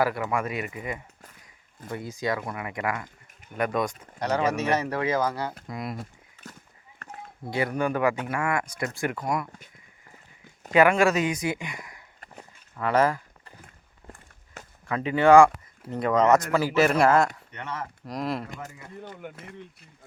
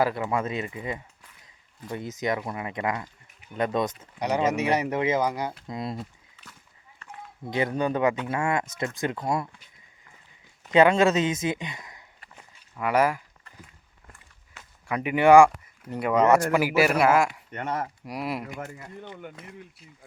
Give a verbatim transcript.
இருக்கிற மாதிரி இருக்குது. ரொம்ப ஈஸியாக இருக்கும்னு நினைக்கிறேன். இல்லை தோஸ்த் எல்லோரும் வந்தீங்கன்னா இந்த வழியாக வாங்க. ம் இங்கேருந்து வந்து பார்த்திங்கன்னா ஸ்டெப்ஸ் இருக்கும், இறங்குறது ஈஸி. அதனால் கண்டினியூவாக நீங்கள் வாட்ச் பண்ணிக்கிட்டே இருங்க. ஏன்னா ம்